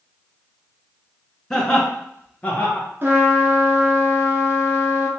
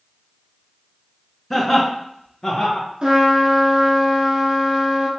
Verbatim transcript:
(no speech)